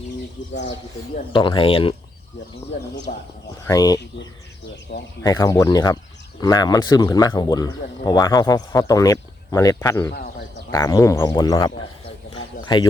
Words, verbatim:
ต้องให้ให้ให้ข้างบนนี่ครับน้ำมันซึมขึ้นมาข้างบนเพราะว่าเขาเขาเขาต้องเน็บเมล็ดพันธุ์ตามมุมข้างบนนะครับใครอยู่